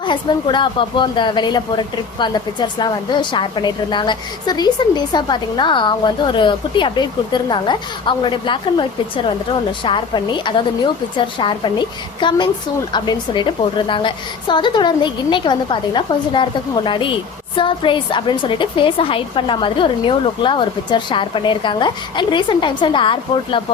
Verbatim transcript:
Husband கூட அப்பப்போ அந்த வெளியில போற ட்ரிப் அந்த பிக்சர்ஸ்லாம் வந்து ஷேர் பண்ணிட்டு இருந்தாங்க. ஸோ ரீசெண்ட் டேஸாக பார்த்தீங்கன்னா அவங்க வந்து ஒரு குட்டி அப்டேட் கொடுத்துருந்தாங்க. அவங்களுடைய பிளாக் அண்ட் ஒயிட் பிக்சர் வந்துட்டு ஒன்று ஷேர் பண்ணி, அதாவது நியூ பிக்சர் ஷேர் பண்ணி கம்மிங் சூன் அப்படின்னு சொல்லிட்டு போட்டிருந்தாங்க. ஸோ அதை தொடர்ந்து இன்னைக்கு வந்து பார்த்தீங்கன்னா கொஞ்ச நேரத்துக்கு முன்னாடி சர்ப்ரைஸ் அப்படின்னு சொல்லிட்டு ஃபேஸை ஹைட் பண்ண மாதிரி ஒரு நியூ லுக்ல ஒரு பிக்சர் ஷேர் பண்ணியிருக்காங்க. அண்ட் ரீசெண்ட் டைம்ஸ் அந்த ஏர்போர்ட்ல